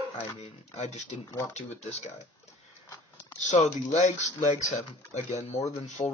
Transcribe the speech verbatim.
I mean, I just didn't want to with this guy. So the legs, legs have, again, more than full